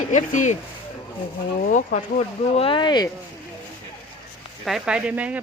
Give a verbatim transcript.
เอฟซีโอ้โหขอโทษด้วยไปไปได้ไหมครับ